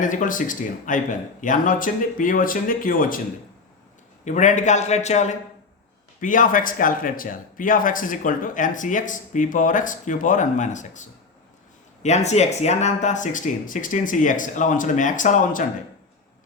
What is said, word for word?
Is equal sixteen అయిపోయింది. ఎన్ వచ్చింది, P వచ్చింది, క్యూ వచ్చింది. ఇప్పుడు ఏంటి క్యాలిక్యులేట్ చేయాలి? పీ ఆఫ్ ఎక్స్ క్యాలిక్యులేట్ చేయాలి. P of X is equal to ఎన్సిఎక్స్ P power X queue power N minus X. ఎన్సిఎక్స్ ఎన్ ఎంత? సిక్స్టీన్. సిక్స్టీన్ సిఎక్స్ ఇలా ఉంచడం, ఎక్స్ అలా ఉంచండి.